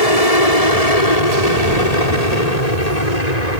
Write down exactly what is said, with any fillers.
(no speech)